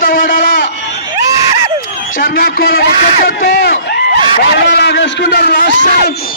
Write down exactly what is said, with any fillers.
వాడాలా చెన్నాకోలు లాగేసుకుంటారు last chance.